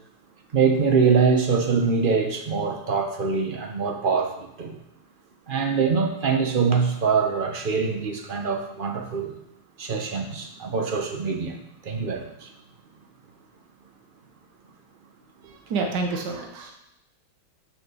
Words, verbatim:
Made me realize social media is more thoughtfully and more powerful too. And you know, thank you so much for uh, sharing these kind of wonderful sessions about social media. Thank you very much. Yeah, thank you so much.